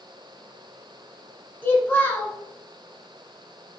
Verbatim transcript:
Igual.